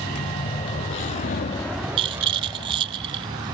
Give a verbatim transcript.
(no speech)